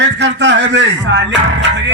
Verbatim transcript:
करता है भाई।